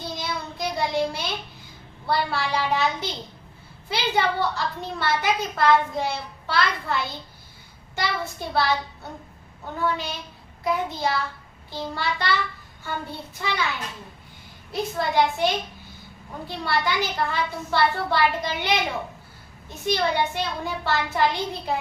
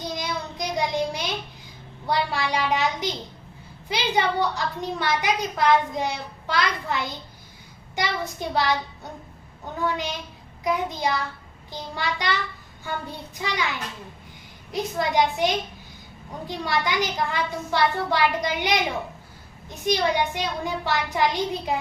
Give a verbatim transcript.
ने उनके गले में वरमाला डाल दी। फिर जब वो अपनी माता के पास गए पांच भाई, तब उसके बाद उन, उन्होंने कह दिया कि माता हम भिक्षा लाए हैं। इस वजह से उनकी माता ने कहा तुम पांचों बांट कर ले लो। इसी वजह से उन्हें पांचाली भी कह